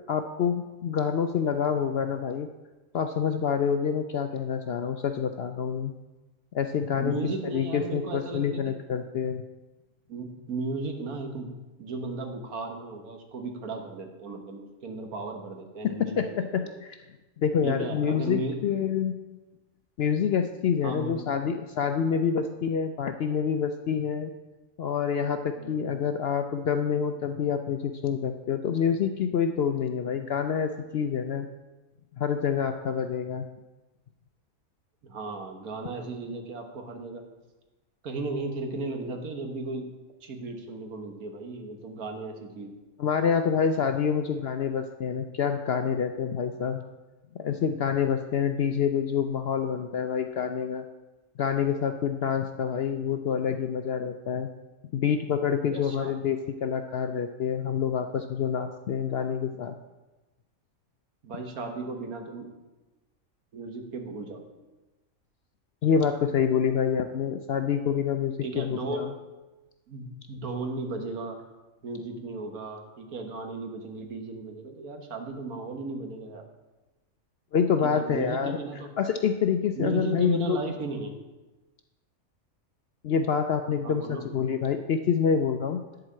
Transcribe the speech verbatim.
आपको गानों से लगाव होगा ना भाई, तो आप समझ पा रहे होगे मैं क्या कहना चाह रहा हूँ, सच बता रहा हूँ मैं। ऐसे गाने किस म्यूजिक नहीं तरीके यार, से देखो ऐसा पर्सनली लगता है कनेक्ट करते हैं। म्यूजिक ना एक, जो बंदा बुखार में होगा उसको भी खड़ा कर देते हैं, मतलब उसके अंदर पावर भर देते हैं, एनर्जी दे देते हैं। देखो ठीक यार, है अगर म्यूजिक म्यू म्यूजिक ऐसी चीज है हाँ ना जो बोलो। शादी शादी में भी बजती है, पार्टी में भी बजती है, और यहाँ तक कि अगर आप गम में हो तब भी आप म्यूजिक सुन सकते हो। तो म्यूजिक की कोई तोड़ नहीं है भाई, गाना ऐसी चीज है ना, हर जगह आपका बजेगा। हाँ गाना ऐसी चीज है कि आपको हर जगह कहीं ना कहीं थिरकने लग जाते हो जब भी कोई अच्छी बीट सुनने को मिलती है भाई, मतलब गाने ऐसी चीज। हमारे यहाँ तो भाई शादियों में जो गाने बजते हैं ना, क्या गाने रहते हैं भाई साहब। ऐसे गाने बजते हैं ना डीजे पे, जो माहौल बनता है भाई गाने का, गाने के साथ फिर डांस का, भाई वो तो अलग ही मजा रहता है। बीट पकड़ के जो अच्छा, हमारे देसी कलाकार रहते हैं, हम लोग आपस में जो नाचते हैं गाने के साथ। भाई शादी को बिना तुम म्यूजिक के भूल जाओ। ये बात तो सही बोली भाई आपने, शादी को बिना म्यूजिक ठीक के है, भूल ढोल जाओ। ढोल नहीं बजेगा, म्यूजिक नहीं होगा, ठीक है, गाने नहीं बजेंगे, डीजे नहीं बजेगा, तो यार शादी का माहौल ही नहीं बनेगा यार। वही तो ठीक है, बात है म्यूजिक के यार। बिना तो, अच्छा, एक तरीके से अगर म्यूजिक के भाई हम बिना लोग, लाइफ ही नहीं है। ये बात आपने हाँ एकदम सच बोलो। बोली भाई। एक चीज मैं ये बोल रहा हूँ,